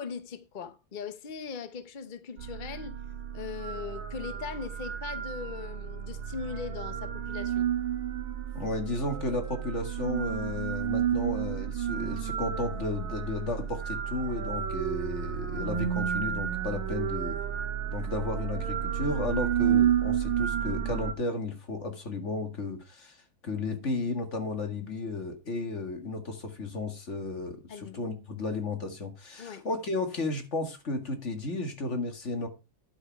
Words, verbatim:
politique, quoi. Il y a aussi euh, quelque chose de culturel euh, que l'État n'essaye pas de, de stimuler dans sa population. Ouais, disons que la population, euh, maintenant, euh, elle se, elle se contente de, de- de- d'apporter tout et donc et la vie continue, donc pas la peine de, donc d'avoir une agriculture, alors que on sait tous que qu'à long terme, il faut absolument que, que les pays, notamment la Libye, euh, aient euh, une autosuffisance, euh, surtout au Alimentaire. niveau de l'alimentation. Ouais. Ok, ok, je pense que tout est dit. Je te remercie énormément